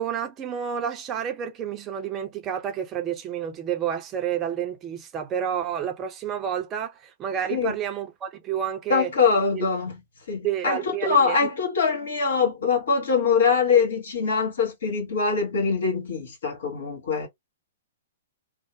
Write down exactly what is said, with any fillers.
Un attimo lasciare perché mi sono dimenticata che fra dieci minuti devo essere dal dentista, però la prossima volta magari Sì, parliamo un po' di più anche di d'accordo, sì. di Hai altri tutto, hai alimenti. tutto il mio appoggio morale e vicinanza spirituale per il dentista, comunque.